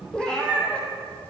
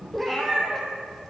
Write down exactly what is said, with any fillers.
(no speech)